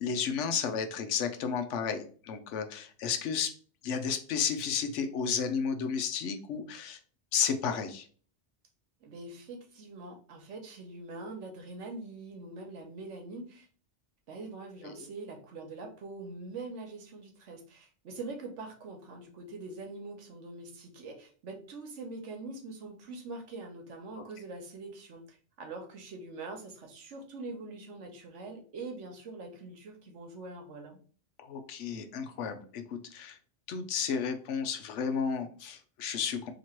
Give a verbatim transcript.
Les humains, ça va être exactement pareil. Donc, heu, est-ce que s il y a des spécificités aux animaux domestiques ou c'est pareil? Eh beh, effectivement, en fait, chez l'humain, l'adrénaline ou même la mélanine, bah, elles vont Mmh. influencer la couleur de la peau ou même la gestion du stress. Mais c'est vrai que par contre, hein, du côté des animaux qui sont domestiqués, bah, tous ces mécanismes sont plus marqués, hein, notamment à cause OK. de la sélection. Alors que chez l'humain, ça sera surtout l'évolution naturelle et bien sûr la culture qui vont jouer un rôle, hein. OK, incroyable. Écoute, toutes ces réponses vraiment, je suis con